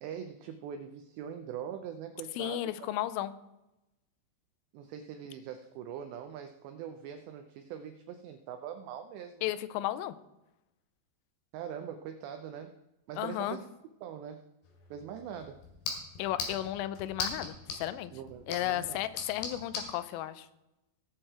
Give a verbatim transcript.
É, ele, tipo, ele viciou em drogas, né, Sim, ele coitado. ficou malzão. Não sei se ele já se curou ou não, mas quando eu vi essa notícia, eu vi que, tipo assim, ele tava mal mesmo. Ele ficou malzão. Caramba, coitado, né? Mas ele só fez Aham. inscrição, né? Fez mais nada. Eu, eu não lembro dele mais nada, sinceramente. Não lembro Era mais nada. Sé- Sérgio Rondakov, eu acho.